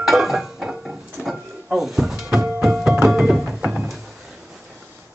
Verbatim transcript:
Oh.